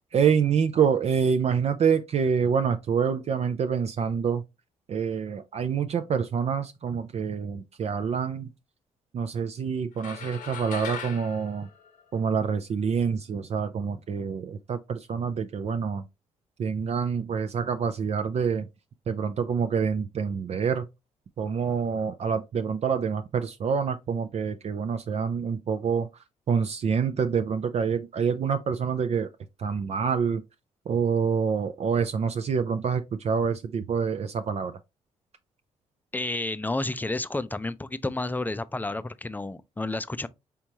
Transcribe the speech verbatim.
Hey Nico, eh, imagínate que, bueno, estuve últimamente pensando, eh, hay muchas personas como que, que hablan, no sé si conoces esta palabra como, como la resiliencia, o sea, como que estas personas de que, bueno, tengan pues esa capacidad de, de pronto como que de entender cómo a la- de pronto a las demás personas, como que, que bueno, sean un poco conscientes de pronto que hay, hay algunas personas de que están mal o, o eso. No sé si de pronto has escuchado ese tipo de esa palabra. Eh, no, si quieres contame un poquito más sobre esa palabra porque no, no la escucho.